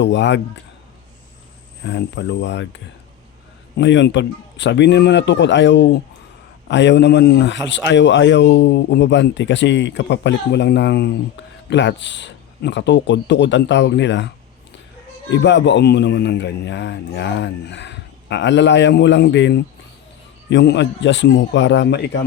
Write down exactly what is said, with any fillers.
paluwag. Yan, paluwag. Ngayon, pag sabihin naman na tukod, ayaw, ayaw naman, halos ayaw, ayaw umabante kasi kapapalit mo lang ng clutch, nakatukod, tukod ang tawag nila. Ibabaon mo naman ng ganyan. Yan. Aalalayan mo lang din yung adjust mo para maikam